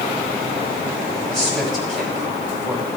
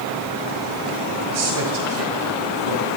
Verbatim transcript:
Swift.